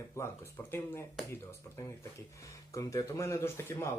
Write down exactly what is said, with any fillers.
Планку спортивне, відео спортивних такий контент. У мене дуже таки мало